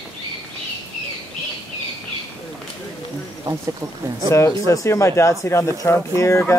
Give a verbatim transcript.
Bicycle crew. So, so see where my dad's sitting on the trunk here, guys?